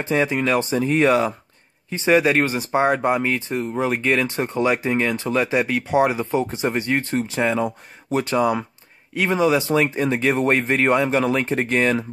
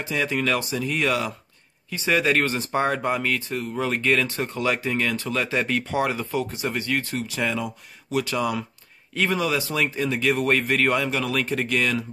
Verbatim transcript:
to Anthony Nelson. He uh he said that he was inspired by me to really get into collecting and to let that be part of the focus of his YouTube channel, which um even though that's linked in the giveaway video, I am going to link it again.